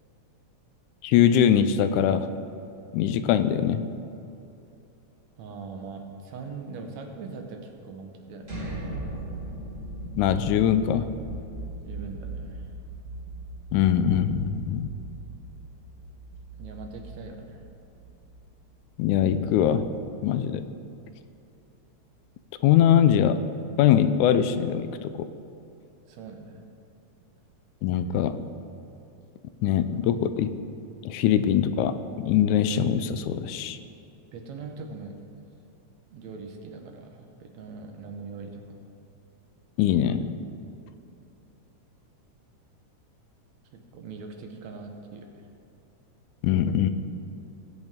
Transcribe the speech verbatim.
きゅうじゅうにちだから短いんだよね。ああ、まあ、三でもさんかげつだったら結構もうきついよね。まあ十分か。十分だね。うんうん。いや、また行きたいよね。いや、行くわ。マジで。東南アジア、他にもいっぱいあるしね、でも行くとこ。そうだね。なんか、ね、どこ、いフィリピンとかインドネシアも良さそうだし。ベトナムとかも料理好きだから、ベトナム料理とか。いいね。結構魅力的かなっていう。うんうん。